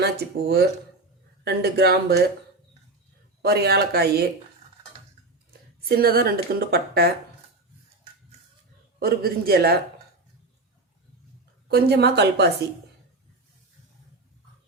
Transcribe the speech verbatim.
அன்னாச்சி பூவு, ரெண்டு கிராம்பு, ஒரு ஏலக்காய், சின்னதாக ரெண்டு துண்டு பட்டை, ஒரு பிரிஞ்சி இலை, கொஞ்சமாக கல்பாசி.